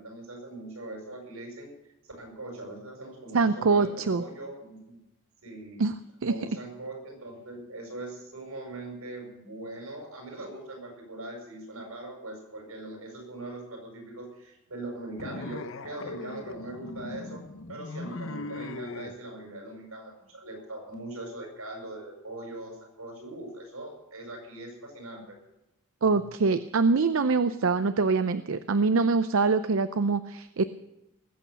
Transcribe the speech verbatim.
también se hace mucho eso. Aquí le dicen sancocho, a veces hacemos como un pozole de Sancocho. pollo, mm, sí, como un sancocho, entonces eso es sumamente bueno. A mí no me gusta en particular, si suena raro, pues porque eso es uno de los platos típicos del dominicano. Yo digo que dominicano, pero no me gusta eso. Pero sí, a mi familia le encanta eso y la mayoría de dominicanos mucha- le gusta mucho eso de caldo, de, de pollo, sancocho. Uf, eso es aquí, es fascinante. Ok, a mí no me gustaba, no te voy a mentir, a mí no me gustaba lo que era como